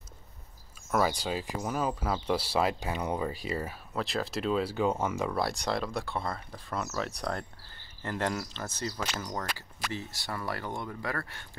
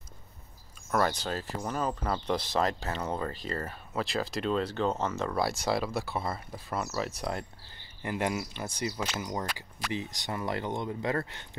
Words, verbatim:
Alright, so if you want to open up the side panel over here, what you have to do is go on the right side of the car, the front right side, and then let's see if I can work the sunlight a little bit better.